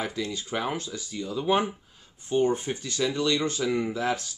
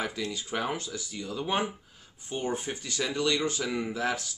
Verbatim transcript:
Danish crowns as the other one for fifty centiliters, and that's